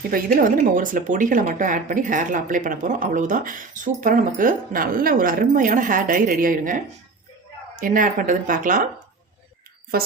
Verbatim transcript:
இப்போ இதில் வந்து நம்ம ஒரு சில பொடிகளை மட்டும் ஆட் பண்ணி ஹேரில் அப்ளை பண்ண போகிறோம். அவ்வளவுதான். சூப்பராக நமக்கு நல்ல ஒரு அருமையான ஹேர் டை ரெடி ஆகிடுங்க. என்ன ஆட் பண்ணுறதுன்னு பார்க்கலாம்.